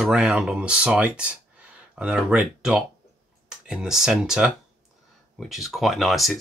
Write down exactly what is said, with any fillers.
around on the sight, and then a red dot in the center, which is quite nice. It